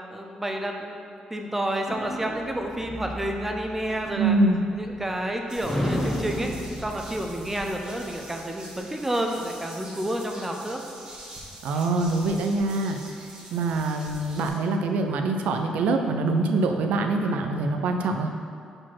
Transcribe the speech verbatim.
Ờ, bày đặt tìm tòi xong là xem những cái bộ phim hoạt hình, anime rồi là Ừm. những cái, kiểu như, chương trình ấy. Xong là khi mà mình nghe lượt nữa thì mình lại càng thấy mình phấn khích hơn, lại càng hứng thú hơn trong việc học nữa. Ờ, thú vị đó nha. Mà bạn thấy là cái việc mà đi chọn những cái lớp mà nó đúng trình độ với bạn ấy thì bạn có thấy nó quan trọng không?